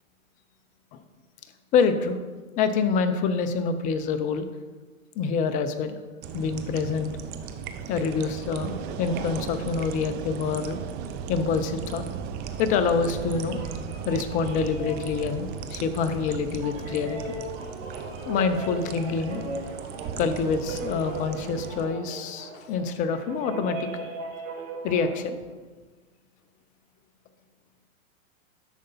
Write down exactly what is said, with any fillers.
Very true. I think mindfulness, you know, plays a role here as well. Being present uh, reduce the influence of you know reactive or impulsive thought. It allows to you know respond deliberately and shape our reality with clarity. Mindful thinking cultivates uh, conscious choice instead of you know automatic reaction.